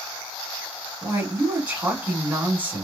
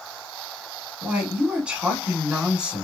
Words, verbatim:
Why, you are talking nonsense.